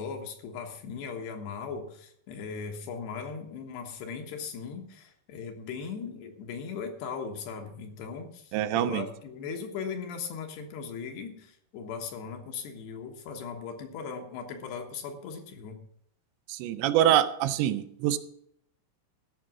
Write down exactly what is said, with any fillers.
que o Rafinha, o Yamal, é, formaram uma frente assim é, bem, bem letal, sabe? Então, É, eu acho realmente. que mesmo com a eliminação na Champions League, o Barcelona conseguiu fazer uma boa temporada, uma temporada com saldo positivo. Sim. Agora, assim, você